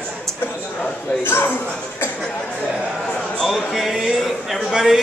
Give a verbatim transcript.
Okay, everybody.